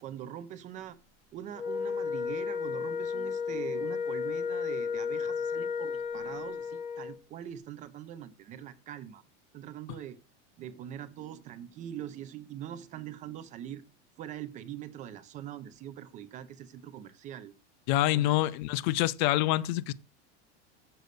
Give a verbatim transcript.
cuando rompes una, una, una madriguera, cuando rompes un, este, una colmena de, de abejas y salen por disparados, así tal cual, y están tratando de mantener la calma, están tratando de, de poner a todos tranquilos y eso, y no nos están dejando salir fuera del perímetro de la zona donde ha sido perjudicada, que es el centro comercial. Ya, y no, no escuchaste algo antes de que